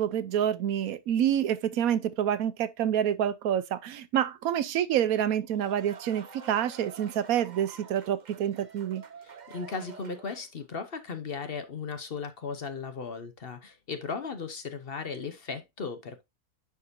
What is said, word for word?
per giorni, lì effettivamente prova anche a cambiare qualcosa. Ma come scegliere veramente una variazione efficace senza perdersi tra troppi tentativi? In casi come questi, prova a cambiare una sola cosa alla volta e prova ad osservare l'effetto per